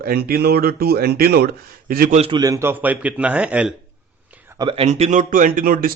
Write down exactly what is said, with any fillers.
Antinode to antinode is equals to length of pipe कितना है L। अब antinode to antinode